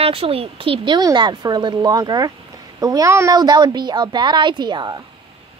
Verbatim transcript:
actually keep doing that for a little longer, but we all know that would be a bad idea.